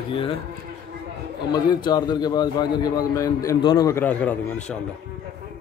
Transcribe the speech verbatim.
ये है और मज़ीद चार दिन के बाद पाँच दिन के बाद मैं इन, इन दोनों को क्रॉस करा दूँगा इंशाअल्लाह।